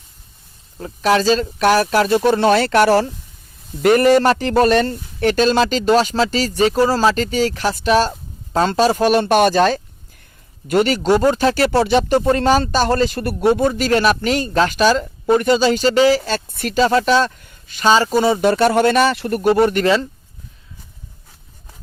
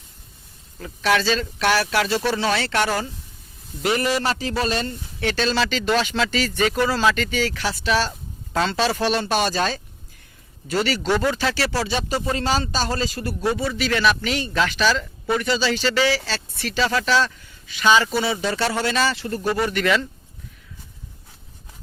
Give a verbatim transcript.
কার্যের কার্যকর নয়, কারণ বেলে মাটি বলেন, এঁটেল মাটি, দোআঁশ মাটি, যে কোনো মাটিতে এই ঘাসটা বাম্পার ফলন পাওয়া যায়। যদি গোবর থাকে পর্যাপ্ত পরিমাণ, তাহলে শুধু গোবর দিবেন আপনি। ঘাসটার পরিচর্যা হিসেবে এক ছিটা ফাটা সার কোনো দরকার হবে না, শুধু গোবর দিবেন।